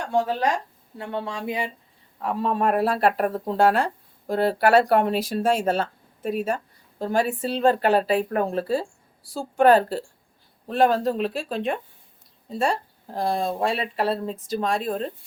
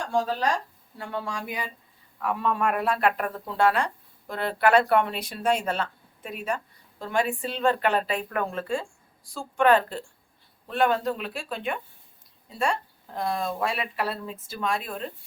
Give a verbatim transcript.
முதல்ல நம்ம மாமியார் அம்மாமாரெல்லாம் கட்டுறதுக்கு உண்டான ஒரு கலர் காம்பினேஷன் தான் இதெல்லாம். தெரியுதா? ஒரு மாதிரி சில்வர் கலர் டைப்பில் உங்களுக்கு சூப்பராக இருக்குது. உள்ளே வந்து உங்களுக்கு கொஞ்சம் இந்த வயலட் கலர் மிக்ஸ்டு மாதிரி ஒரு